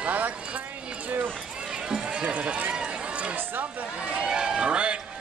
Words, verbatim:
I like the crane, you two. Something. All right.